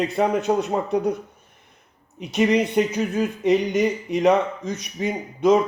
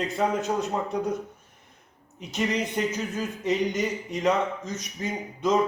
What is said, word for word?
seksenle çalışmaktadır. iki bin sekiz yüz elli ila üç bin dört